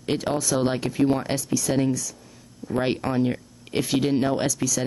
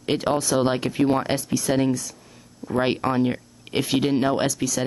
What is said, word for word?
it also, like, if you want S P settings right on your, if you didn't know S P settings